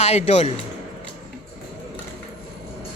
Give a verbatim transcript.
Idol.